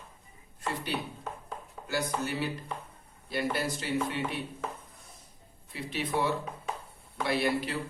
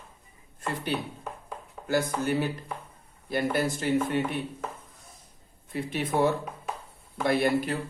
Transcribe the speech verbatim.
fifteen plus limit n tends to infinity fifty-four by n cube